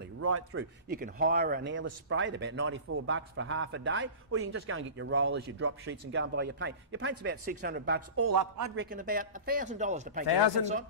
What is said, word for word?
right through. You can hire an airless spray at about ninety-four bucks for half a day, or you can just go and get your rollers, your drop sheets, and go and buy your paint. Your paint's about six hundred bucks all up. I'd reckon about a thousand dollars to paint your entrance on.